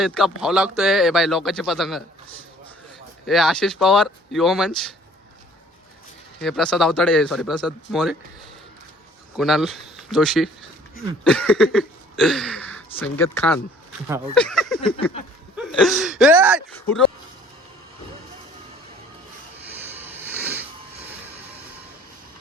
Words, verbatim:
इतका भाव लागतोय बाई लोकांचे पतंग. हे आशिष पवार युवा मंच, हे प्रसाद आवताडे सॉरी प्रसाद मोरे, कुणाल जोशी, संकेत खान.